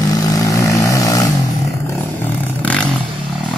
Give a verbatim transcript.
(no speech)